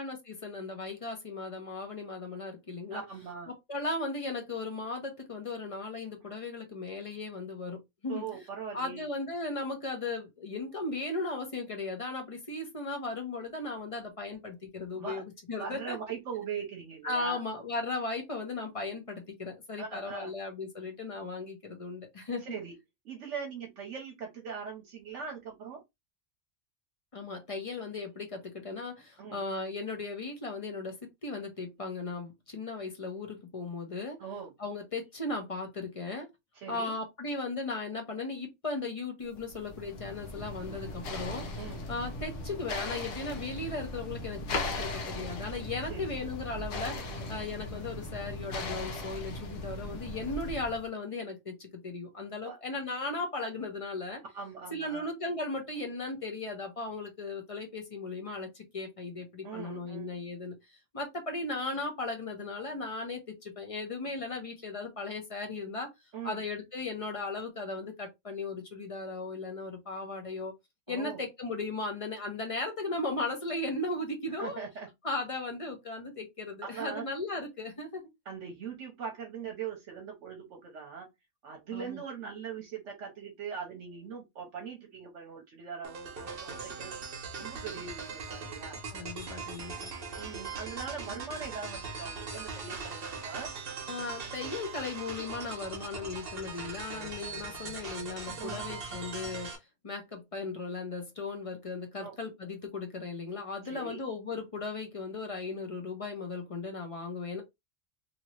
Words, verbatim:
Season அந்த வைகாசி மாதம், ஆவணி மாதம்லாம் இருக்கு இல்லைங்களா? ஆமா. அப்பலாம் வந்து எனக்கு ஒரு மாதத்துக்கு வந்து ஒரு நாலு, ஐந்து புடவைகளுக்கு மேலேயே வந்து வரும். ஓ! அது பரவாயில்லையே! வந்து நமக்கு அது இன்கம் வேணும்னு அவசியம் கிடையாது. ஆனா அப்படி சீசனா வரும்பொழுது நான் வந்து அத பயன்படுத்திக்கிறது, வ உபயோகிச்சுக்கிறது. வர்ற வாய்ப்ப உபயோகிக்கிறீங்க இல்லையா? ஆமா. வர்ற வாய்ப்ப வந்து நான் பயன்படுத்திக்கிறேன். சரி ஆ, ஆ. பரவால்ல அப்படின்னு சொல்லிட்டு நான் வாங்கிக்கிறது உண்டு. சரி. இதுல நீங்க தையல் கத்துக்க ஆரம்பிச்சீங்களா அதுக்கப்புறம்? ஆமா. தையல் வந்து எப்படி கத்துக்கிட்டேன்னா, ஆ ம். என்னுடைய வீட்ல வந்து என்னோட சித்தி வந்து தைப்பாங்க. நான் சின்ன வயசுல ஊருக்கு போம்போது, ஓ! அவங்க தெச்சு நான் பார்த்துருக்கேன். ஆ சரி. அப்படி வந்து நான் என்ன பண்ணேன்னு, இப்ப இந்த YouTubeன்னு சொல்லக்கூடிய சேனல்ஸ் எல்லாம் வந்ததுக்கப்புறம், ஆ ம். தெச்சுக்குவேன். ஆனா எப்படின்னா, வெளியில இருக்கிறவங்களுக்கு எனக்கு தெச்சு குடுக்க தெரியாது. ஆனா எனக்கு சரி. வேணுங்கிற அளவுல, அ எனக்கு வந்து ஒரு சாரியோட பிளவுஸோ, இல்ல சுடிதாரோ வந்து என்னுடைய அளவுல வந்து எனக்கு தெச்சுக்க தெரியும். அந்த ப அளவுக்கு ஏன்னா நானா பழகுனதுனால, ஆமா, சில ஆமா. நுணுக்கங்கள் மட்டும் என்னன்னு தெரியாது. அப்ப அவங்களுக்கு தொலைபேசி மூலியமா அழைச்சு கேட்பேன். இது எப்படி ம், பண்ணணும்? ம். என்ன ஏதுன்னு. மத்தபடி நானா பழகுனதுனால நானே தெச்சுப்பேன். எதுவுமே இல்லன்னா வீட்ல ஏதாவது பழைய சாரி இருந்தா, அத ம். எடுத்து என்னோட அளவுக்கு அத வந்து கட் பண்ணி ஒரு சுடிதாரோ, இல்லன்னா ஒரு பாவாடையோ, ஓ! என்ன தைக்க முடியுமோ அந்த நே அந்த நேரத்துக்கு நம்ம மனசுல என்ன உதிக்குதோ, அத வந்து உட்கார்ந்து தைக்கிறது. ஆனா அது நல்லா இருக்கு. அந்த YouTube பார்க்கறதுங்கிறதே ஒரு சிறந்த பொழுதுபோக்கு தான். அதுலருந்து ஆமா. ஒரு நல்ல விஷயத்த கத்துக்கிட்டு, அத நீங்க இன்னும் ப பண்ணிட்டு இருக்கீங்க பாருங்க. ஒரு சுடிதாராவோ, ப்ளவுஸாவோ தைக்கிறது ரொம்ப பெரிய விஷயம் தான் இல்லையா? கண்டிப்பா, கண்டிப்பா. ம். அதனால வருமானம் ஏதாவது வந்திருக்கா உங்களுக்கு அந்த தையல் கலை மூலமா? ஆ தையல் கலை மூலியமா நான் வருமானம் ஈட்டுனது இல்ல. ஆனா நீ நான் சொன்னேன் இல்லைங்களா, அந்த ம். புடவைக்கு வந்து மேக்கப் பண்றோம்ல, அந்த ஸ்டோன் ஒர்க் அந்த ஓ! கற்கள் பதித்து குடுக்குறேன் இல்லைங்களா, அதுல சரி. வந்து ஒவ்வொரு புடவைக்கு வந்து ஒரு ரூ. ஐநூறு முதல் கொண்டு நான் வாங்குவேன்.